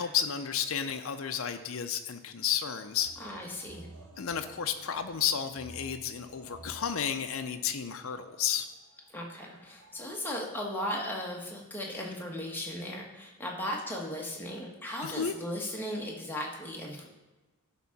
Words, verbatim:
helps in understanding others' ideas and concerns. I see. And then, of course, problem solving aids in overcoming any team hurdles. Okay. So that's a, a lot of good information there. Now back to listening. How does listening exactly improve?